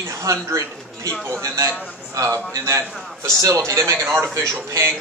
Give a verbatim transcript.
hundred people in that uh, in that facility. They make an artificial pancreas.